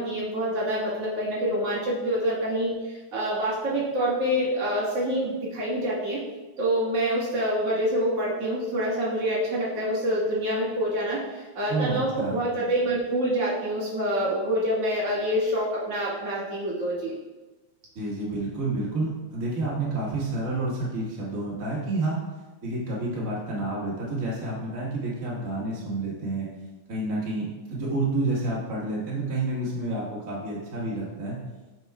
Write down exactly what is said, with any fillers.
ये बहुत ज़्यादा मतलब कहीं न कहीं रोमांचक भी होता है और कहीं अ, वास्तविक तौर पे अ, सही दिखाई भी जाती हैं। तो मैं उस वज़ह से वो पढ़ती हूँ, थोड़ा-सा मुझे अच्छा लगता है उस दुनिया में खो जाना। अ, ओह! तनाव को अच्छा। बहुत ज़्यादा ही मैं भूल जाती हूँ उस व वो जब मैं अ, ये शौक अपना अपनाती हूँ तो। जी। जी, जी। बिल्कुल, बिल्कुल। देखिए, आपने काफ़ी सरल और सटीक शब्दों में बताया कि हाँ, देखिए कभी-कभार तनाव रहता है, तो जैसे आपने बताया कि देखिए आप गाने सुन लेते हैं, कहीं न कहीं जो उर्दू जैसे आप पढ़ लेते हैं, तो कहीं न कहीं उसमें आपको काफ़ी अच्छा भी लगता है।